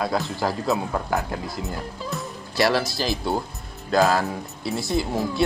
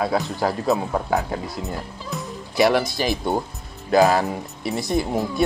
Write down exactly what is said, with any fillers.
agak susah juga mempertahankan di sini ya. Challenge-nya itu, dan ini sih mungkin